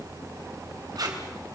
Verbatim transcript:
(no speech)